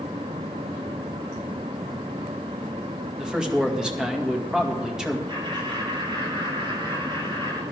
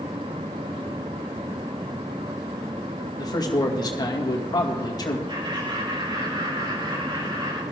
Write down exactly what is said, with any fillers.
The first war of this kind would probably terminate.